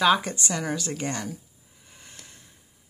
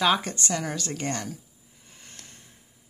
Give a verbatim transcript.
docket centers again.